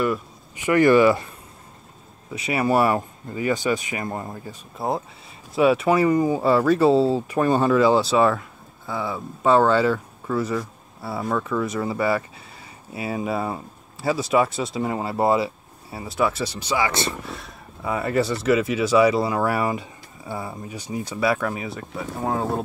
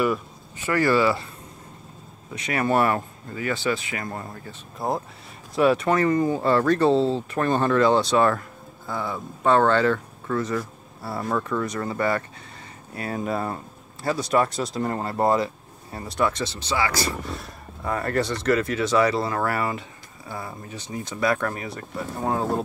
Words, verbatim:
To show you the, the ShamWow, or the S S ShamWow, I guess we'll call it. It's a twenty, uh, Regal twenty-one hundred L S R, uh, bow rider, cruiser, uh, Mer Cruiser in the back, and uh, had the stock system in it when I bought it, and the stock system sucks. Uh, I guess it's good if you're just idling around. Um, you just need some background music, but I wanted a little